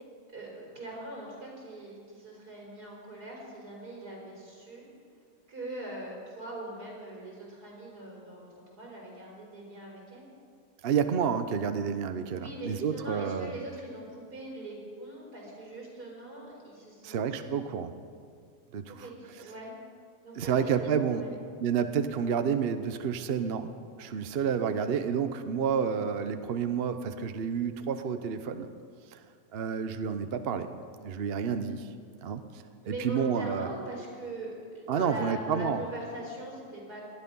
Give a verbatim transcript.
Heu, clairement, en tout cas, qui qui se serait mis en colère si jamais il avait su que, heu, toi ou même, heu, les autres amis de dans votre entourage avaient gardé des liens avec elle? Ah, il y a que moi, hein, qui a gardé des liens avec elle, hein. Oui, mais Les autres, justement, est-ce que heu, les autres, ils ont coupé les ponts parce que justement, ils se c'est vrai que je suis pas au courant de tout. OK, ouais. Donc C'est vrai personne n'a qu'après bon, demandé? il y en a peut-être qui ont gardé, mais de ce que je sais, non. Je suis le seul à avoir gardé et donc moi, heu, les premiers mois parce que je l'ai eu trois fois au téléphone, heu, je lui en ai pas parlé. Je lui ai rien dit, hein et Mais puis bon, heu volontairement? Parce que ah non, la la volontairement. conversation, c'était pas